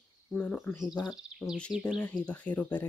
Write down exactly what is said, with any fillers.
من و ئەم هیبە ڕۆژی دەنا هیبە خێر و بەرەکەت.